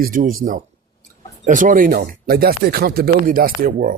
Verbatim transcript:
he's doing now. That's all they know. Like, that's their comfortability, that's their world.